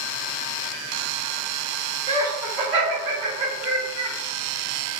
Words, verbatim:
(no speech)